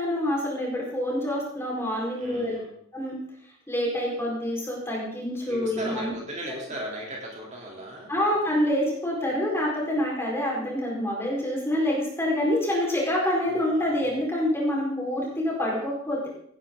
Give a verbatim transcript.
అసలు ఇప్పుడు ఫోను చూస్తున్నావు మార్నింగ్ హ్మ్. వెళ్ళడం లేట్ అయిపోద్ది. సో, తగ్గించు ఈ లెగుస్తారా మరి మంత్ పొద్దున్నే లెగుస్తారా నైట్ అట్లా చూడటం వల్ల? ఆ! తను లేచిపోతారు. కాకపోతే నాకదే అర్థం కాదు. మొబైల్ చూసినా లెగిస్తారు గానీ, చిన్న చికాకనేది ఉంటది. ఎందుకంటే మనం పూర్తిగా పడుకోకపోతే.